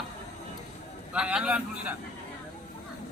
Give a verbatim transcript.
Bang, alan dulu dah.